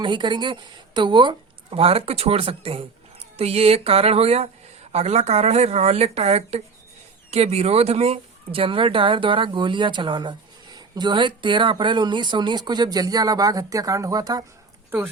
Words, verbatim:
नहीं करेंगे तो वो भारत को छोड़ सकते हैं। तो ये एक कारण हो गया। अगला कारण है रॉलेट एक्ट के विरोध में जनरल डायर द्वारा गोलियां चलाना। जो है तेरह अप्रैल उन्नीस सौ उन्नीस को जब जलियांवाला बाग हत्याकांड हुआ था